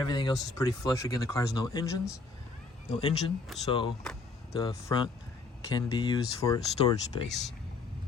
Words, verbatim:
Everything else is pretty flush. Again, the car has no engines, no engine, so the front can be used for storage space.